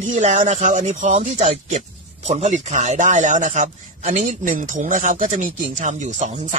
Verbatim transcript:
ที่แล้วนะครับอันนี้พร้อมที่จะเก็บผลผลิตขายได้แล้วนะครับอันนี้หนึ่งถุงนะครับก็จะมีกิ่งชำอยู่ สองถึงสาม